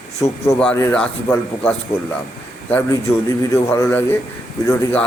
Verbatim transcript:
শুক্রবারের রাশিফল প্রকাশ করলাম। তাই যদি ভিডিও ভালো লাগে ভিডিওটিকে